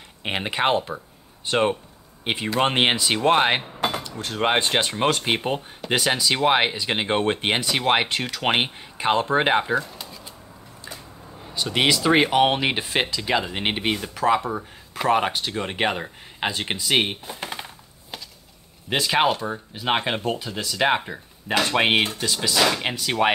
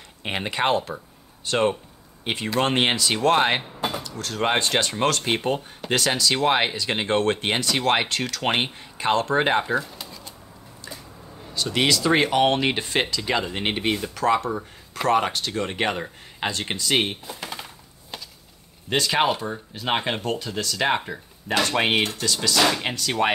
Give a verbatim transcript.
and the caliper. So if you run the N C Y, which is what I would suggest for most people, this N C Y is going to go with the N C Y two twenty caliper adapter. So these three all need to fit together. They need to be the proper products to go together. As you can see, this caliper is not going to bolt to this adapter. That's why you need the specific N C Y